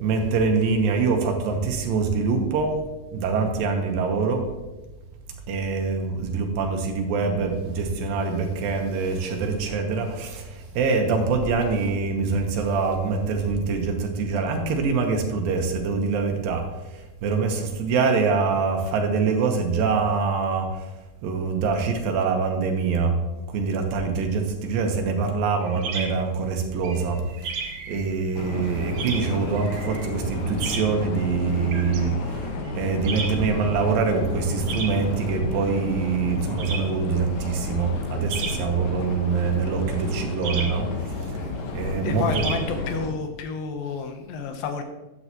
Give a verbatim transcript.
mettere in linea. Io ho fatto tantissimo sviluppo, da tanti anni lavoro eh, sviluppando siti web, gestionali, back-end, eccetera eccetera, e da un po' di anni mi sono iniziato a mettere sull'intelligenza artificiale, anche prima che esplodesse, devo dire la verità. Mi ero messo a studiare, a fare delle cose già uh, da circa dalla pandemia, quindi in realtà l'intelligenza artificiale se ne parlava ma non era ancora esplosa, e quindi ho avuto anche forse questa intuizione di, eh, di mettermi a lavorare con questi strumenti che poi insomma sono evoluti tantissimo. Adesso siamo nell'occhio del ciclone, no? E, e poi il momento più, più uh, favorevole